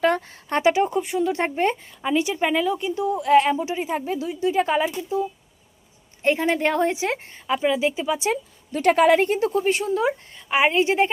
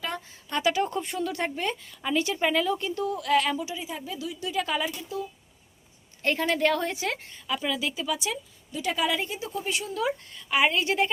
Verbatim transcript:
হাতাটাও খুব সুন্দর থাকবে আর নিচের প্যানেলেও কিন্তু এমব্রয়ডারি থাকবে। দুই দুইটা কালার কিন্তু এখানে দেওয়া হয়েছে, আপনারা দেখতে পাচ্ছেন দুইটা কালারই কিন্তু খুবই সুন্দর। আর এই যে দেখেন